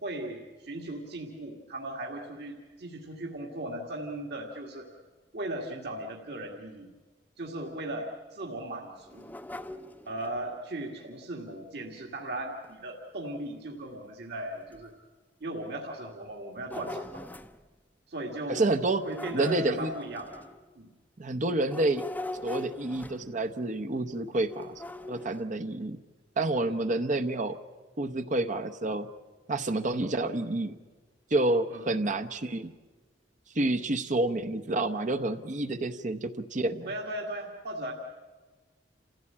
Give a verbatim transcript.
会寻求进步，他们还会出去继续出去工作呢，真的就是为了寻找你的个人利益，就是为了自我满足而去从事某件事。当然，你的动力就跟我们现在就是，因为我们要讨生活嘛，我们要多少钱，所以就可是很多人类的意不一样。很多人类所谓的意义都是来自于物质匮乏而产生的意义。当我们人类没有物质匮乏的时候，那什么东西叫有意义，就很难去去去说明，你知道吗？就可能意义这件事情就不见了。对啊，对啊，对啊，或者